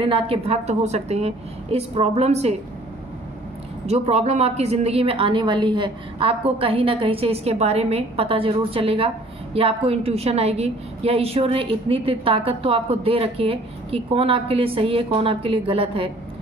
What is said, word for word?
भोलेनाथ के भक्त हो सकते हैं। इस प्रॉब्लम से, जो प्रॉब्लम आपकी ज़िंदगी में आने वाली है, आपको कहीं ना कहीं से इसके बारे में पता ज़रूर चलेगा, या आपको इंट्यूशन आएगी, या ईश्वर ने इतनी ताकत तो आपको दे रखी है कि कौन आपके लिए सही है, कौन आपके लिए गलत है।